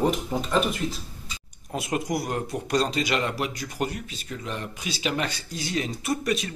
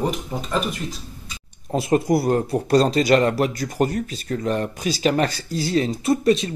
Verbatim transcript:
autre. Donc à tout de suite. On se retrouve pour présenter déjà la boîte du produit, puisque la prise Kamax Easy a une toute petite